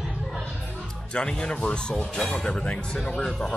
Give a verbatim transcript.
Johnny Universal, done with everything, sitting over here at the